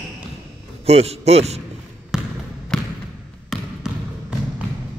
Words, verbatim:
Push, push.